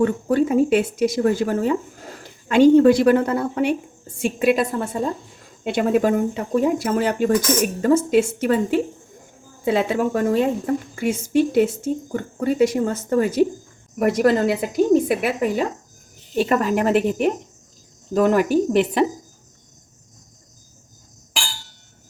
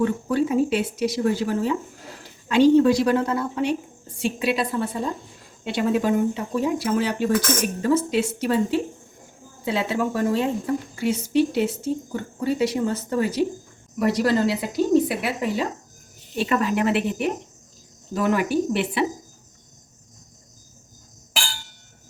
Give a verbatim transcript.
कुरकुरीत आणि टेस्टी अशी भजी बनवूया. आणि ही भजी बनवताना आपण एक सिक्रेट असा मसाला याच्यामध्ये बनवून टाकूया, ज्यामुळे आपली भजी एकदमच टेस्टी बनतील. चला तर मग बनवूया एकदम क्रिस्पी टेस्टी कुरकुरीत अशी मस्त भजी. भजी बनवण्यासाठी मी सगळ्यात पहिलं एका भांड्यामध्ये घेते दोन वाटी बेसन,